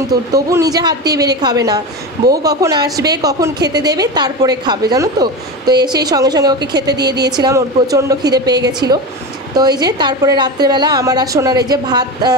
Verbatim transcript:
কিন্তু তবু নিজে হাত দিয়ে বেড়ে খাবে না, বউ কখন আসবে কখন খেতে দেবে তারপরে খাবে, জানো তো। তো এসেই সঙ্গে সঙ্গে ওকে খেতে দিয়ে দিয়েছিলাম, ওর প্রচণ্ড খিদে পেয়ে গেছিলো। তো এই যে তারপরে রাত্রেবেলা আমার আর সোনার এই যে ভাত